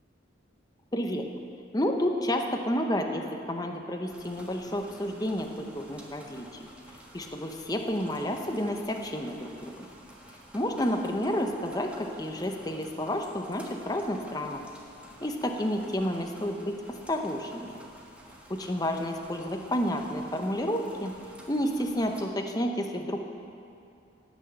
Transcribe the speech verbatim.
Привет. Ну, тут часто помогает, если в команде провести небольшое обсуждение культурных различий, и чтобы все понимали особенности общения друг с другом. Можно, например, рассказать, какие жесты или слова что значат в разных странах, и с какими темами стоит быть осторожнее. Очень важно использовать понятные формулировки и не стесняться уточнять, если вдруг